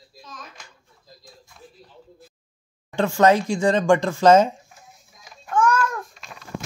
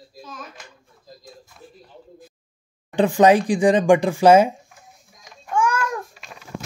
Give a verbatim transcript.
Butterfly किधर है? Butterfly